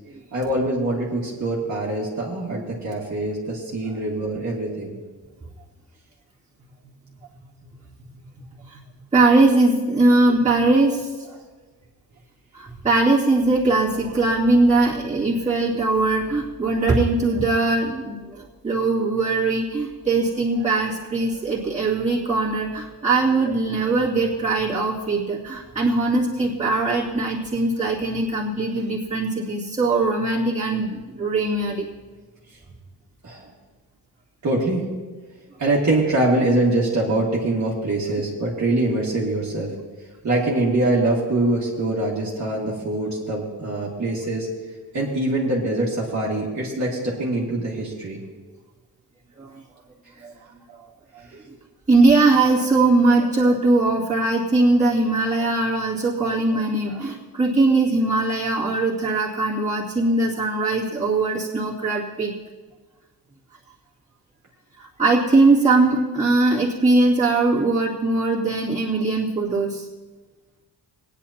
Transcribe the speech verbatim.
I've always wanted to explore Paris, the art, the cafes, the Seine River, everything. Paris is uh, Paris. Paris is a classic. Climbing the Eiffel Tower, wandering to the Louvre, tasting pastries at every corner. I would never get tired of it. And honestly, Paris at night seems like in a completely different city. So romantic and dreamy. Totally. And I think travel isn't just about ticking off places, but really immersive yourself. Like in India, I love to explore Rajasthan, the forts, the uh, places, and even the desert safari. It's like stepping into the history. India has so much uh, to offer. I think the Himalaya are also calling my name. Trekking is Himalaya or Uttarakhand, watching the sunrise over snow-capped peak. I think some uh, experience are worth more than a million photos.